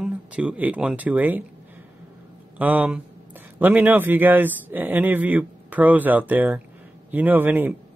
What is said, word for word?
to eight one two eight. Um, let me know if you guys, any of you pros out there, you know of any